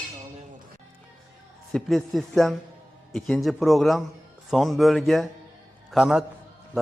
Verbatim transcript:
Sağlayamadık. Split sistem, ikinci program, son bölge, kanat.